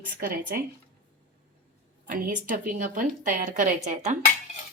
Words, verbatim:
Mix करायचं आहे आणि हे स्टफिंग आपण तयार करायचं आहे आता.